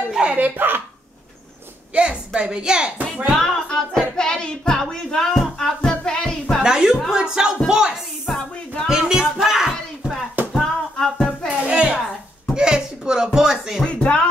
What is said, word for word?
Patty pie. Yes, baby, yes. We gone off the patty pie. We gone off the patty pie. Now you put your voice in this pie. Gone off the patty pie. Yes, she put her voice in it. We gone.